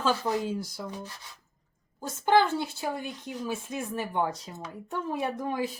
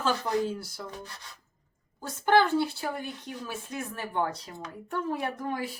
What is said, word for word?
А по-іншому. У справжніх чоловіків ми сліз не бачимо. І тому я думаю, що